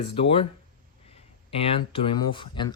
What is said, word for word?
this door and to remove an